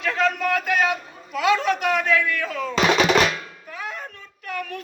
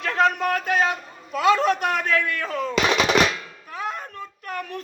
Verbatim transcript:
जगन्मातया पार्वता देवी हो।